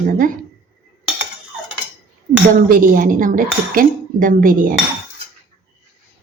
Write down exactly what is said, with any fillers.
ദം ബിരിയാണി, നമ്മുടെ ചിക്കൻ ദം ബിരിയാണി.